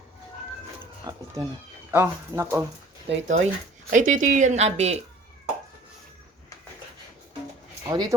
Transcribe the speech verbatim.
Ah, ito na. Oh, nako. Toy-toy. Ay, toy-toy yan, Abi. Oh, dito